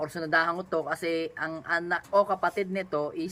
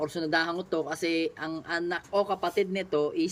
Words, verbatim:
Orso na dahang ito kasi ang anak o kapatid nito is